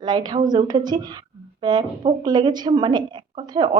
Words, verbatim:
light হাউসে উঠেছি, ব্যাপক লেগেছে, মানে এক কথায়